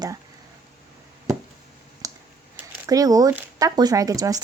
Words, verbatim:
그리고 딱 보시면 알겠지만